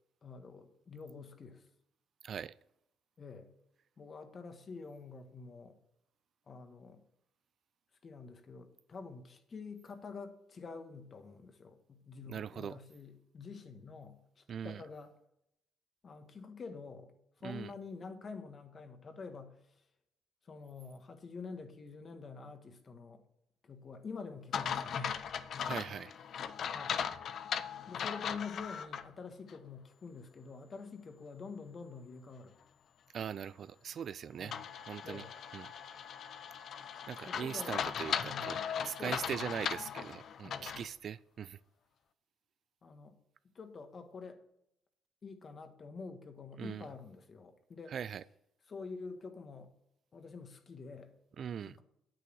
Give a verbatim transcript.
あの両方好きです。はい。ええ、僕新しい音楽もあの好きなんですけど、多分聴き方が違うと思うんですよ。自分、なるほど。私自身の聴き方うん。が、あ、聞くけど、そんなうん。に何回も何回も、例えばそのはちじゅうねんだい、きゅうじゅうねんだいのアーティストの曲は今でも聴くんですよ。あの、はいはい。はい。で、それと同じように新しい曲も聴くんですけど、新しい曲はどんどんどんどん入れ替わる。ああ、なるほど。そうですよね。はい。本当に。うん。えなんかえ、とこインスタントろが、というか、こう、使い捨てじゃないですけど、うん、はい。聞き捨て。うん。あの、ちょっと、あ、これいいかなって思う曲はもううん。いっぱいあるんですよ。で、はいはい。そういう曲も私も好きで、うん。